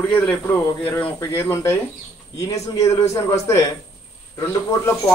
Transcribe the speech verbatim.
గేదెలు ఎప్పుడు ఒక ఇరవై ముప్పై గేదెలు ఉంటాయి. ఈ నెసిల్ గేదెల విషయానికి వస్తే రెండు పూట్ల